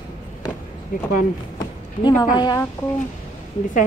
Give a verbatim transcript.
Ikuan. Ini mawaya aku. Bisa